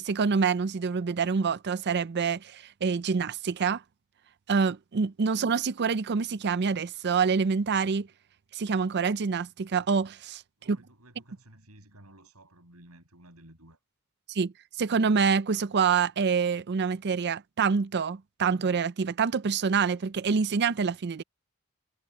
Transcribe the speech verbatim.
secondo me non si dovrebbe dare un voto, sarebbe, ehm, ginnastica. Uhm, n non sono sicura di come si chiami adesso, alle elementari si chiama ancora ginnastica o più O edu o educazione fisica, non lo so, probabilmente una delle due. Sì, secondo me questo qua è una materia tanto, tanto relativa, tanto personale, perché è l'insegnante alla fine de